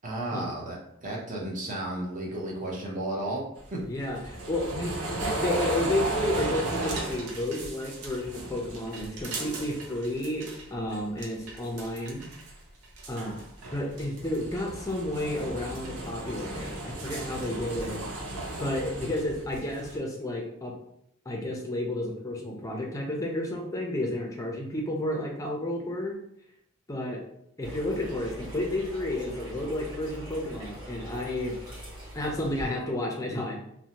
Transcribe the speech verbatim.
Ah, that that doesn't sound legally questionable at all. Yeah, well, they eventually released a roguelike version of Pokemon, and it's completely free, um, and it's online. Um, but they, they got some way around copyright. I forget how they did it, but because it's, I guess, just like up, I guess labeled as a personal project type of thing or something, because they aren't charging people for it like Power World were. But if you're looking for it, it's completely free. It's a roguelike version of Pokemon, and I that's something I have to watch my time.